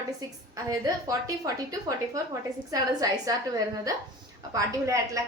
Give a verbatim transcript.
forty-six അതായത് forty, forty-two, forty-four, forty-six ആണ് size chart വരുന്നത്. അപ്പോൾ അടിപൊളിയായിട്ടുള്ള